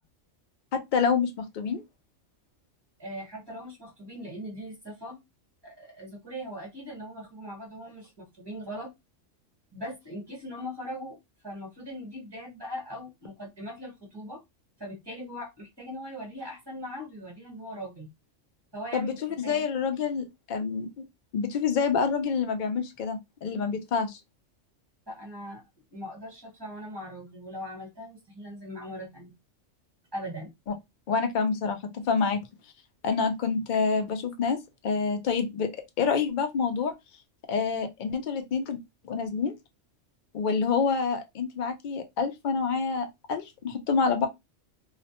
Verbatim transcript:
حتى لو مش مخطوبين؟ آه، حتى لو مش مخطوبين، لان دي صفه آه، ذكوريه. هو اكيد ان هم يخرجوا مع بعض وهم مش مخطوبين غلط، بس ان كيس ان هم خرجوا فالمفروض ان دي بدايات بقى او مقدمات للخطوبه، فبالتالي هو محتاج ان هو يوريها احسن ما عنده، يوريها ان هو راجل. فهو طب يعمل بتشوف ازاي الحاجه. الراجل أم، بتشوف ازاي بقى الراجل اللي ما بيعملش كده، اللي ما بيدفعش؟ لا، انا ما اقدرش ادفع وانا مع راجل، ولو عملتها مستحيل انزل معاه مره تانية ابدا. و... وانا كمان بصراحة اتفق معاكي. انا كنت آه، بشوف ناس آه، طيب ب- ايه رأيك بقى في موضوع آه، ان انتوا الاتنين تبقوا نازلين، واللي هو انت معاكي ألف وانا معايا ألف، نحطهم على بعض.